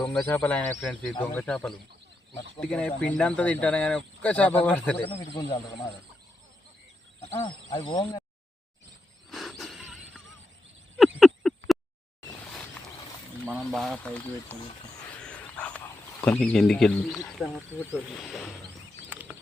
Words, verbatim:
దొంగ చేపలు అయినాయి ఫ్రెండ్స్. ఈ దొంగ చేపలు మట్టిగానే పిండి అంతా తింటాను కానీ ఒక్క చేప పడుతుంది. మనం బాగా పైకి పెట్టాము కొన్ని కిందికి వెళ్ళి